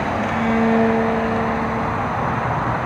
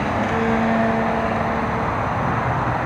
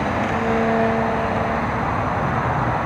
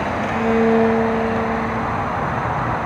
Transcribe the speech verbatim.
(no speech)